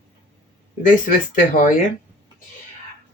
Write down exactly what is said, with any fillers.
десь вистигає.